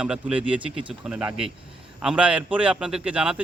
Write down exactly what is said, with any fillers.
আমরা তুলে দিয়েছি কিছুক্ষণের আগেই। আমরা এরপরে আপনাদেরকে জানাতে